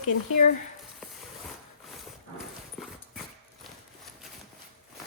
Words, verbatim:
in here.